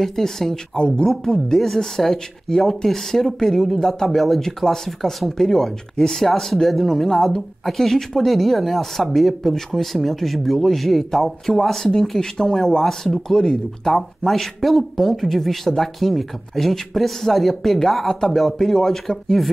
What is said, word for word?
pertencente ao grupo dezessete e ao terceiro período da tabela de classificação periódica. Esse ácido é denominado, aqui a gente poderia, né, saber pelos conhecimentos de biologia e tal, que o ácido em questão é o ácido clorídrico, tá? Mas pelo ponto de vista da química, a gente precisaria pegar a tabela periódica e ver